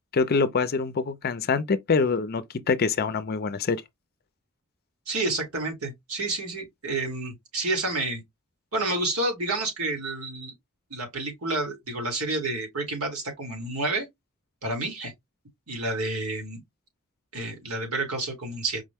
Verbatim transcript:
Creo que lo puede hacer un poco cansante, pero no quita que sea una muy buena serie. Sí, exactamente. Sí, sí, sí. Em, sí, esa me, bueno, me gustó. Digamos que el- la película, digo, la serie de Breaking Bad está como en un nueve para mí, y la de, eh, la de Better Call Saul como un siete.